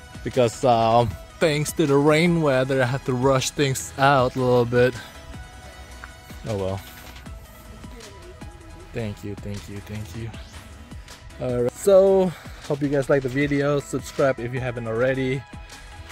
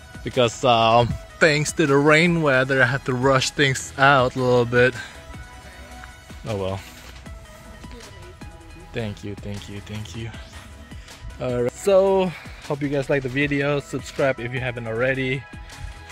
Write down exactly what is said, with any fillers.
because um, thanks to the rain weather I had to rush things out a little bit. Oh well. Thank you, thank you, thank you. Alright, so hope you guys like the video. Subscribe if you haven't already.